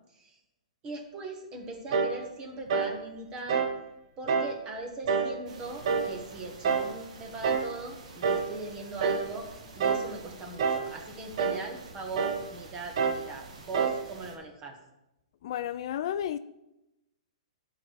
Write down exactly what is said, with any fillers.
Y después empecé a querer siempre pagar mi mitad, porque a veces siento que si el chabón me paga todo, me estoy debiendo algo y eso me cuesta mucho. Así que en general pago mitad y mitad. ¿Vos cómo lo manejás? Bueno, mi mamá me